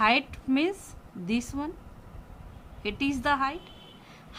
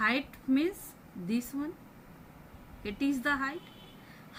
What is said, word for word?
height means this one, it is the height.